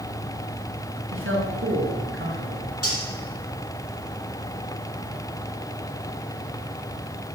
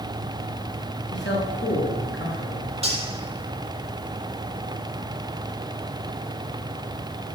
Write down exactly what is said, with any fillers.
It felt cool and comfortable.